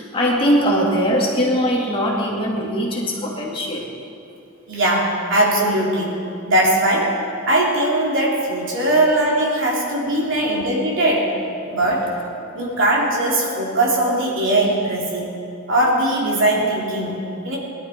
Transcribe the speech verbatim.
I think uh, their skill might not even reach its potential. Yeah, absolutely. That's why I think that future learning has to be na- integrated. But you can't just focus on the A I literacy or the design thinking. In